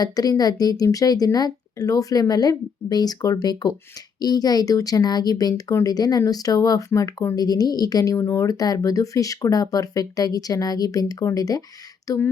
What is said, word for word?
ಹತ್ತರಿಂದ ಹದಿನೈದು ನಿಮಿಷ ಇದನ್ನು ಲೋ ಫ್ಲೇಮಲ್ಲೇ ಬೇಯಿಸ್ಕೊಳ್ಬೇಕು. ಈಗ ಇದು ಚೆನ್ನಾಗಿ ಬೆಂದ್ಕೊಂಡಿದೆ. ನಾನು ಸ್ಟವ್ ಆಫ್ ಮಾಡ್ಕೊಂಡಿದ್ದೀನಿ. ಈಗ ನೀವು ನೋಡ್ತಾ ಇರ್ಬೋದು ಫಿಶ್ ಕೂಡ ಪರ್ಫೆಕ್ಟಾಗಿ ಚೆನ್ನಾಗಿ ಬೆಂದ್ಕೊಂಡಿದೆ. ತುಂಬ